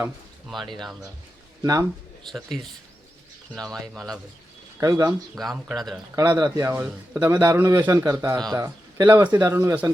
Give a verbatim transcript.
મારી રામ રામ. નામ? સતીશ. નામ આઈ માલાભાઈ. કયું ગામ? ગામ કડાદરા. કડાદરાથી આવો છો તો તમે દારૂનું વ્યસન કરતા હતા? કેટલા વર્ષથી દારૂનું વ્યસન